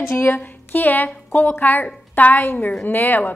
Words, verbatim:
dia, que é colocar timer nela,